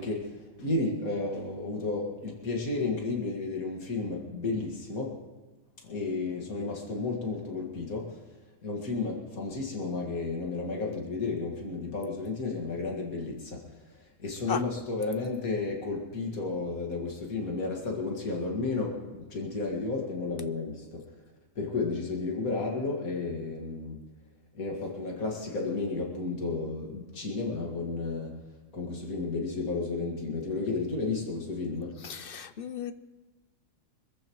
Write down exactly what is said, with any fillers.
Che ieri eh, ho avuto il piacere incredibile di vedere un film bellissimo e sono rimasto molto molto colpito. È un film famosissimo ma che non mi era mai capitato di vedere, che è un film di Paolo Sorrentino, si chiama La grande bellezza, e sono ah. rimasto veramente colpito da questo film. Mi era stato consigliato almeno centinaia di volte e non l'avevo mai visto, per cui ho deciso di recuperarlo e, e ho fatto una classica domenica appunto cinema con con questo film bellissimo di Paolo Sorrentino. Ti volevo chiedere, tu l'hai visto questo film? Mm.